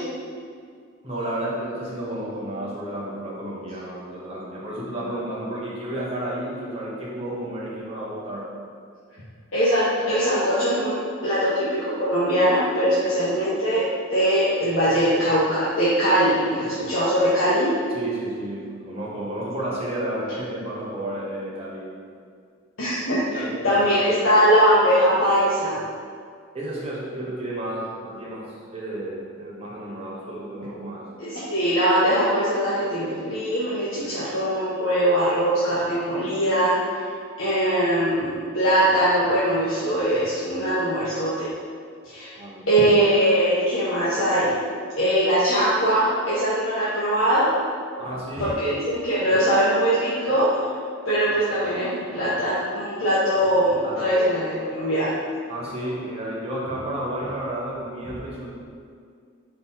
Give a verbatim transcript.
No, la verdad que casi no conozco nada sobre la la economía de la comida. Por eso te estaba preguntando, porque quiero viajar ahí y quiero saber qué puedo comer y qué me va a gustar. Esa el sancocho es un plato típico colombiano, pero especialmente del Valle del Cauca, de Cali. ¿Has escuchado sobre Cali? Sí, sí, sí, conozco, conozco por la serie realmente, conozco varias de de Cali. Cali Cali También está la bandeja paisa. Ese sí es creo que tiene más me tiene más, eh, más renombrado, eso es lo que conozco más. Sí, la bandeja paisa es la que tiene frijoles, chicharrón, huevo, arroz, carne molida, em, plátano. Bueno, eso es un almuerzote. Ah, Eh, ¿qué más hay? Eh, la changua, esa no la he probado ah, sí, porque dicen que no sabe muy rico, pero pues también es un plata, un plato tradicional de Colombia. ah, sí, mira, yo acá en Paraguay, la verdad, la comida tradicional